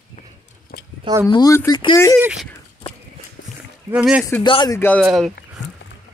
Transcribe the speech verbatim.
Tá muito quente na minha cidade, galera.